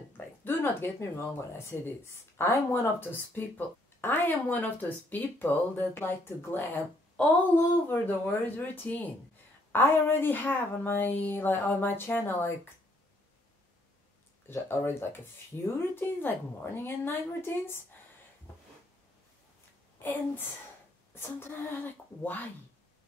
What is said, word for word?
Like, do not get me wrong when I say this. I'm one of those people. I am one of those people that like to glam all over the word routine. I already have on my like on my channel like already like a few routines, like morning and night routines. And sometimes I'm like, why?